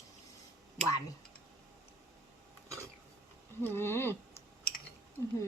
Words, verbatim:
หวานอืม